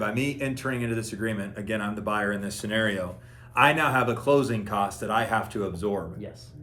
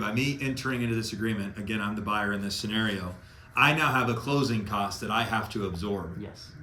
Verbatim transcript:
By me entering into this agreement, again, I'm the buyer in this scenario, I now have a closing cost that I have to absorb. Yes.